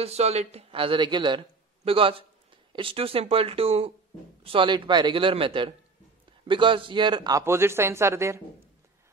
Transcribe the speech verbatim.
solve it as a regular because it's too simple to solve it by regular method, because here opposite signs are there.